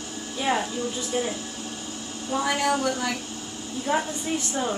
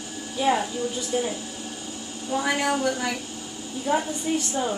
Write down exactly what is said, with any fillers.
Yeah, you just did it. Well, I know, but like, you got the thief stone.